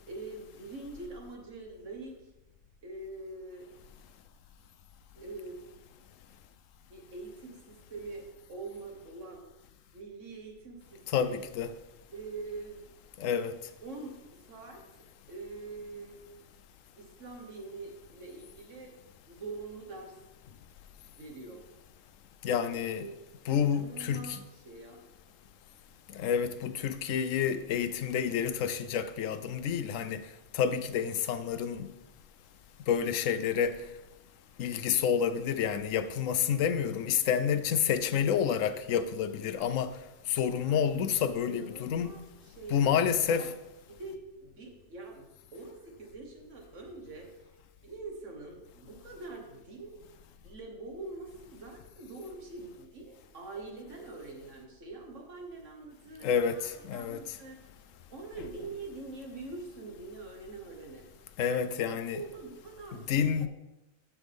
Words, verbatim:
E, birincil amacı laik e, e, bir eğitim sistemi olmak olan milli eğitim sistemi. Tabii ki de. E, evet. on saat e, İslam diniyle ilgili zorunlu ders veriyor. Yani bu Türk Evet, bu Türkiye'yi eğitimde ileri taşıyacak bir adım değil. Hani tabii ki de insanların böyle şeylere ilgisi olabilir, yani yapılmasın demiyorum. İsteyenler için seçmeli olarak yapılabilir ama zorunlu olursa böyle bir durum, bu maalesef Bir de bir, ya on sekiz yaşından önce bir insanın bu kadar dinle boğulması zaten doğru bir şey değil. Aileden öğrenilen bir şey. Yani babaannen anlatır, evet, annen evet. anlatır. Onları dinleye dinleye büyürsün, dini öğrene öğrene. Evet, yani Ama bu kadar din